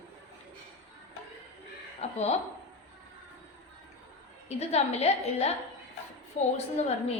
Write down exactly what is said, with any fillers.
അപ്പോൾ ഇത് തമ്മിൽ ഉള്ള ഫോഴ്സ് എന്ന് പറഞ്ഞു